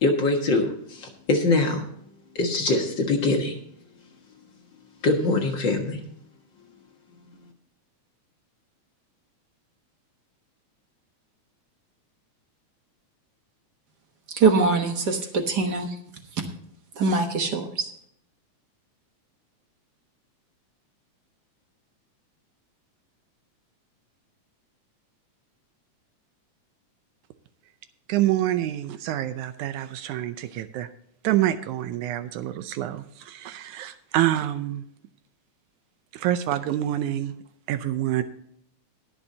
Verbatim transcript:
Your breakthrough is now. It's just the beginning. Good morning, family. Good morning, Sister Bettina. The mic is yours. Good morning. Sorry about that. I was trying to get the, the mic going there. I was a little slow. Um, first of all, good morning, everyone.